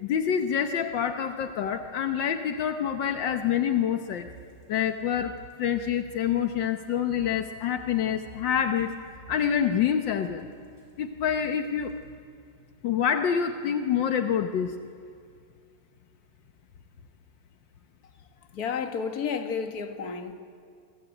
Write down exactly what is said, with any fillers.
This is just a part of the thought, and life without mobile has many more sides like work, friendships, emotions, loneliness, happiness, habits, and even dreams as well. If I, if you, what do you think more about this? Yeah, I totally agree with your point.